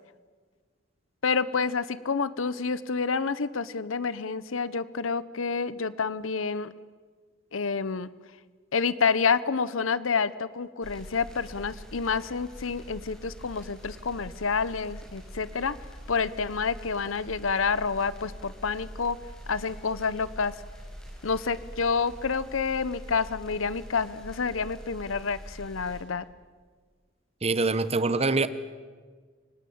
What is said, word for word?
Pero pues así como tú, si yo estuviera en una situación de emergencia, yo creo que yo también em, evitaría como zonas de alta concurrencia de personas y más en, si- en sitios como centros comerciales, etcétera, por el tema de que van a llegar a robar, pues por pánico hacen cosas locas. No sé, yo creo que en mi casa, me iría a mi casa, esa sería mi primera reacción, la verdad. Y totalmente de acuerdo, Karen. Mira,